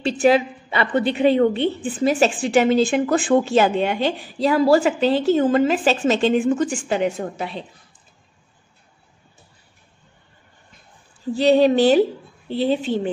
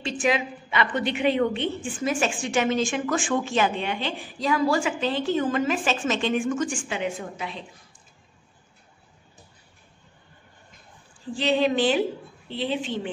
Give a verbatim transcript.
Picture आपको दिख रही होगी जिसमें सेक्स डिटर्मिनेशन को शो किया गया है। यह हम बोल सकते हैं कि ह्यूमन में सेक्स मैकेनिज्म कुछ इस तरह से होता है। ये है मेल, ये है फीमेल।